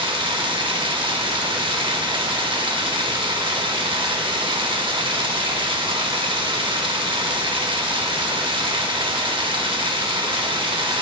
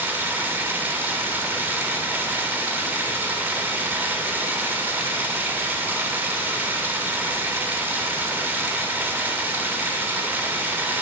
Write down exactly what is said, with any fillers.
(no speech)